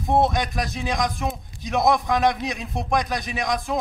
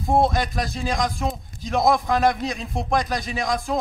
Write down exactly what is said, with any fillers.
Il faut être la génération qui leur offre un avenir. Il ne faut pas être la génération